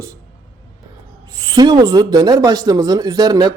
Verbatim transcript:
Suyumuzu döner başlığımızın üzerine